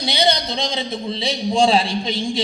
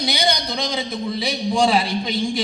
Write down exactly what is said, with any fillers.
நேரா துறவரத்துக்குள்ளே போறாரு. இப்ப இங்க